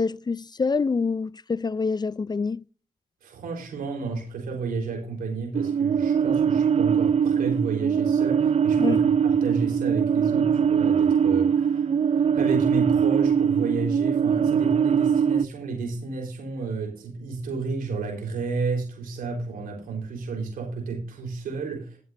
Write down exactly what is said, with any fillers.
Plus seul ou tu préfères voyager accompagné? Franchement, non, je préfère voyager accompagné parce que je pense que je suis pas encore prêt de voyager seul et je préfère Ouais. partager ça avec les autres, tu vois? D'être, heu, avec mes proches pour voyager. Enfin, ça dépend des destinations. Les destinations, heu, type historique, genre la Grèce, tout ça, pour en apprendre plus sur l'histoire, peut-être tout seul.